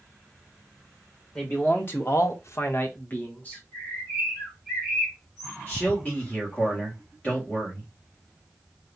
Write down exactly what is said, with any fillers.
They belong to all finite beings. She'll be here, Coroner. Don't worry.